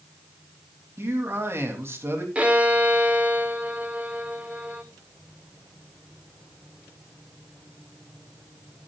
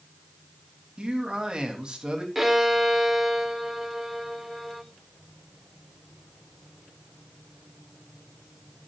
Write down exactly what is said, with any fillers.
Here I am studying.